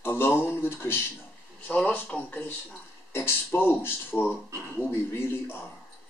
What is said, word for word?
Alone with Krishna. Solos con Krishna. Exposed for who we really are.